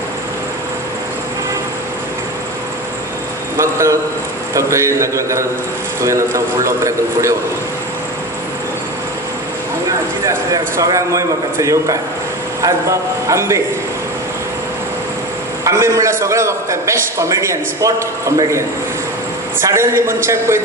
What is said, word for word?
मग तब्दे नगवे करण तो येना ता फुल्लो ब्रेकन पुढे होतो हांगा आजी असल्या सगळ्या मोहिमाकाचो येवकार आज बाप आंबे आंबे म्हणल्यार सगळे वखदां best comedian spot comedian suddenly मनशाक पळय